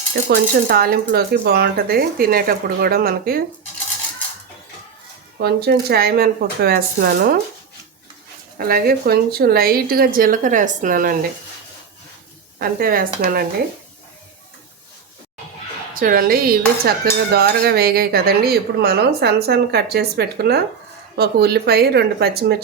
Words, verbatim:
అంటే కొంచెం తాలింపులోకి బాగుంటుంది తినేటప్పుడు కూడా మనకి. కొంచెం చాయ్మన్ పప్పు వేస్తున్నాను, అలాగే కొంచెం లైట్గా జీలకర్ర వేస్తున్నానండి, అంతే వేస్తున్నానండి. చూడండి ఇవి చక్కగా దోరగా వేగాయి కదండి. ఇప్పుడు మనం సన్న సన్న కట్ చేసి పెట్టుకున్న ఒక ఉల్లిపాయ, రెండు పచ్చిమిర్చి